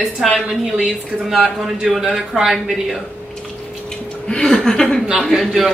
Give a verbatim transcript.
This time when he leaves, because I'm not going to do another crying video. I'm not going to do it.